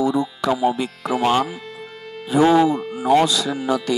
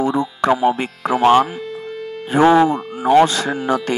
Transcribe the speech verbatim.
উরুক্রম বিক্রমান ইয়ো ন শৃণ্যতে